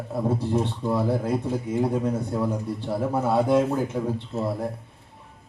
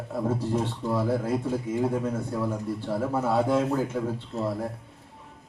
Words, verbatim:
అభివృద్ధి చేసుకోవాలి, రైతులకు ఏ విధమైన సేవలు అందించాలి, మన ఆదాయం కూడా ఎట్లా పెంచుకోవాలి,